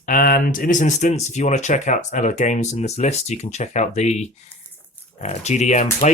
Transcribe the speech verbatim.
And in this instance, if you want to check out other games in this list, you can check out the uh, G D M play